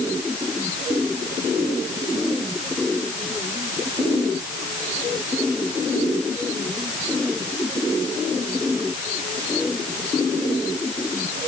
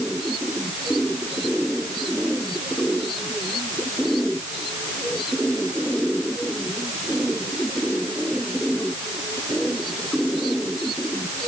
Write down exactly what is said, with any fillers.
(no speech)